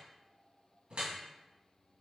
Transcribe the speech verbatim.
(no speech)